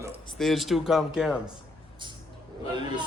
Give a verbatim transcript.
Stage two Cam Cams.